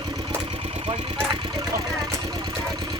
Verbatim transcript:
Pwede pa.